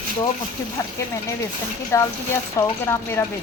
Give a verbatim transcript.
दो मुट्ठी भर के मैंने बेसन की डाल दिया। सौ ग्राम मेरा बेसन